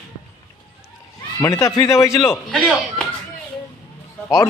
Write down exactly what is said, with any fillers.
मनीषा फिर दवाई चलो और